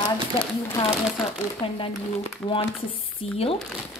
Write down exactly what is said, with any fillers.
bags that you have that are open and you want to seal,